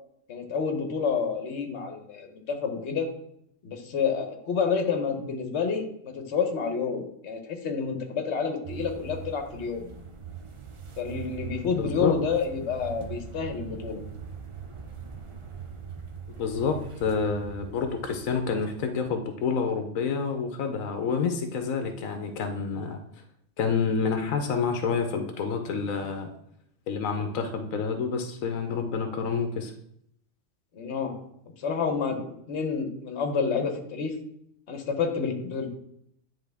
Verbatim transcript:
كانت اول بطوله ليه مع المنتخب وكده. بس كوبا امريكا ما- بالنسبه لي ما تتساواش مع اليورو، يعني تحس ان منتخبات العالم الثقيله كلها بتلعب في اليورو، فاللي بيفوز باليورو بالظبط. ده يبقى بيستاهل البطوله. بالظبط آه، برضو كريستيانو كان محتاج ياخد بطولة أوروبية وخدها، وميسي كذلك يعني كان كان منحاسة معاه شوية في البطولات اللي, اللي مع منتخب بلاده، بس يعني ربنا كرمه وكسب. اه بصراحه هما اتنين من افضل اللعيبه في التاريخ. انا استفدت بال...